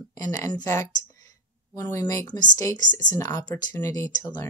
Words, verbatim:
And in fact, when we make mistakes, it's an opportunity to learn.